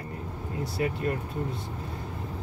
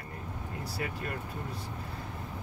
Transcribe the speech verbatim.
Insert your tools